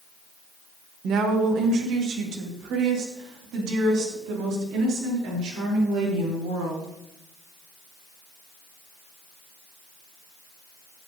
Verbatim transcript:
Now I will introduce you to the prettiest, the dearest, the most innocent and charming lady in the world.